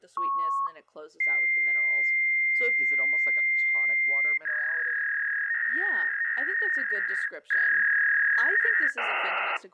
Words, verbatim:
the sweetness, and then it closes out with the minerals. So if, is it almost like a tonic water minerality? Yeah, I think that's a good description. I think this is a fantastic